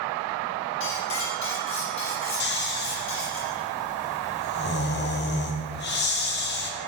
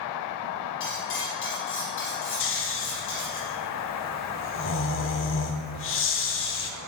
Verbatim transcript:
(no speech)